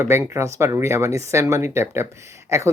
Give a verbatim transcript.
Bank transfer, Riya মানি, send money, tap tap. এখন